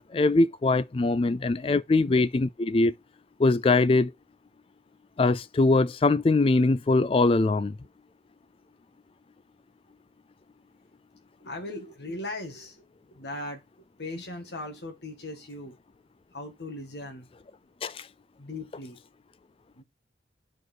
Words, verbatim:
Every quiet moment and every waiting period was guided us towards something meaningful all along. I will realize that patience also teaches you how to listen deeply.